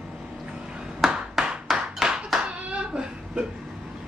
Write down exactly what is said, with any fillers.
(no speech)